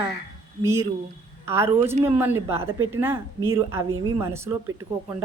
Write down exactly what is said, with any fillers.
మీరు ఆ రోజు మిమ్మల్ని బాధ పెట్టినా మీరు అవేమీ మనసులో పెట్టుకోకుండా